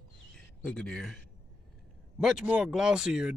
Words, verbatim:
Look at here. Much more glossier